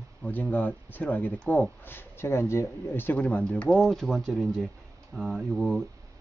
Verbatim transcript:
어젠가 새로 알게 됐고, 제가 이제 열쇠고리 만들고, 두 번째로 이제 아, 요거